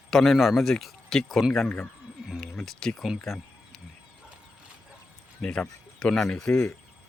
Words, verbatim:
ตอนน้อยๆมันจะจิกขนกันครับมันจะจิกขนกันนี่ครับตัวนั้นนี่คือ